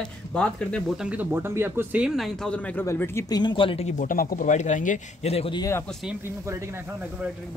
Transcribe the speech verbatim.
बात करते हैं बॉटम की, तो बॉटम भी आपको same nine thousand micro velvet की प्रीमियम क्वालिटी की बॉटम आपको प्रोवाइड कराएंगे। ये देखो दीजिए, आपको सेम प्रीमियम क्वालिटी की नाइन थाउजेंड माइक्रो वेलवेट की